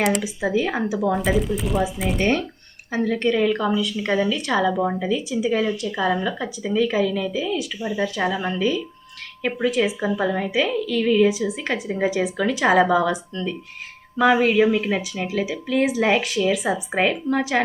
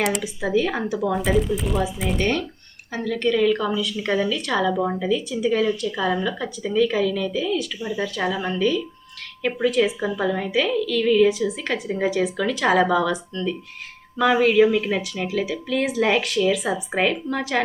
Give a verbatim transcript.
అనిపిస్తుంది, అంత బాగుంటుంది పులుపు వాసన అయితే. అందులోకి రైల్ కాంబినేషన్ కదండి, చాలా బాగుంటుంది. చింతకాయలు వచ్చే కాలంలో ఖచ్చితంగా ఈ కర్రీని అయితే ఇష్టపడతారు చాలామంది. ఎప్పుడు చేసుకొని పొలం అయితే ఈ వీడియో చూసి ఖచ్చితంగా చేసుకోండి, చాలా బాగా వస్తుంది. మా వీడియో మీకు నచ్చినట్లయితే ప్లీజ్ లైక్, షేర్, సబ్స్క్రైబ్ మా ఛానల్.